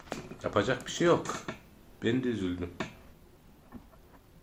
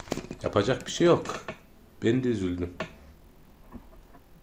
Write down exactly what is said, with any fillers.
Yapacak bir şey yok. Ben de üzüldüm.